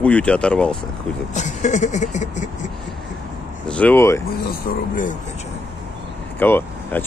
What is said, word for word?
Хуй у тебя оторвался. Живой. Мы за сто рублей укачали. Кого?